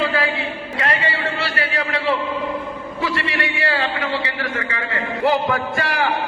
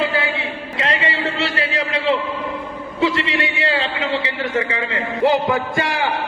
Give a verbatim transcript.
जाएगी। क्या क्या यूनिवर्सिटी देंगे अपने को? कुछ भी नहीं है अपने को केंद्र सरकार में। वो बच्चा